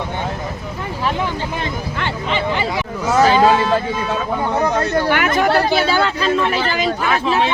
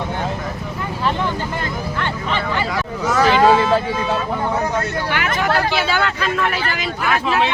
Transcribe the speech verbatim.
દવાખાના લઈ જવાની